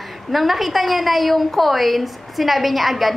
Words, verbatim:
Nang nakita niya na yung coins, sinabi niya agad,